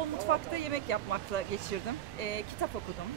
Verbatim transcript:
Mutfakta yemek yapmakla geçirdim. E, kitap okudum.